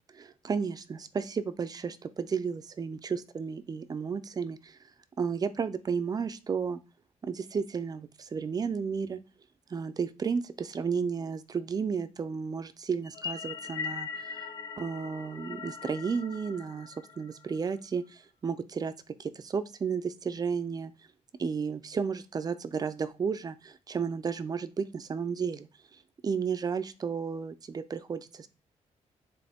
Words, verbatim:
Конечно, спасибо большое, что поделилась своими чувствами и эмоциями. А, я правда понимаю, что действительно вот в современном мире, а, да и в принципе сравнение с другими, это может сильно сказываться на а, настроении, на собственном восприятии, могут теряться какие-то собственные достижения, и все может казаться гораздо хуже, чем оно даже может быть на самом деле. И мне жаль, что тебе приходится